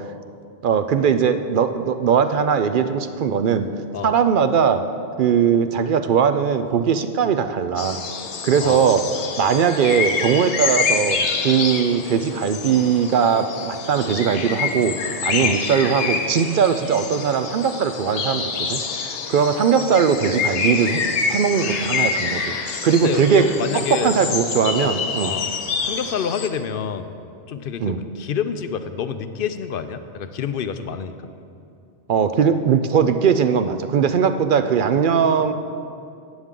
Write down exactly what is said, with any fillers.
어 근데 이제 너, 너, 너한테 하나 얘기해주고 싶은 거는 어. 사람마다 그 자기가 좋아하는 고기의 식감이 다 달라. 그래서 만약에 경우에 따라서 그 돼지갈비가 맞다면 돼지갈비로 하고 아니면 목살로 하고 진짜로 진짜 어떤 사람은 삼겹살을 좋아하는 사람도 있거든. 그러면 삼겹살로 돼지갈비를 해, 해먹는 것도 하나의 방법이야. 그리고 되게 퍽퍽한 살 고급 좋아하면 어. 삼겹살로 하게 되면 좀 되게 음. 기름지고 약간 너무 느끼해지는 거 아니야? 약간 기름 부위가 좀 많으니까. 어 기름 더 느끼해지는 건 맞아. 근데 생각보다 그 양념